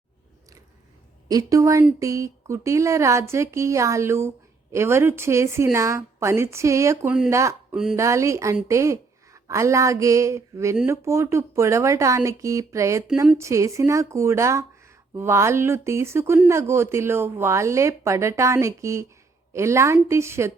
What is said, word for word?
ఇటువంటి కుటిల రాజకీయాలు ఎవరు చేసినా పని చేయకుండా ఉండాలి అంటే, అలాగే వెన్నుపోటు పొడవటానికి ప్రయత్నం చేసినా కూడా వాళ్ళు తీసుకున్న గోతిలో వాళ్ళే పడటానికి ఎలాంటి శత్రు